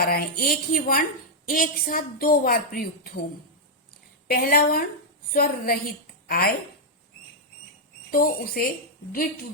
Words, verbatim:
एक ही वर्ण एक साथ दो बार प्रयुक्त हो। पहला वर्ण स्वर रहित आए तो उसे द्वित्व